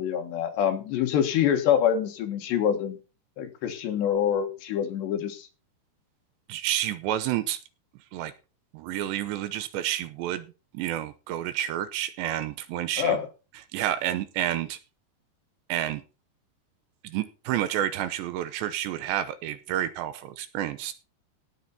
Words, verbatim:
on that. Um, so she herself, I'm assuming she wasn't a Christian or, or she wasn't religious. She wasn't like really religious, but she would, you know, go to church. And when she, oh. yeah, and, and, and pretty much every time she would go to church, she would have a very powerful experience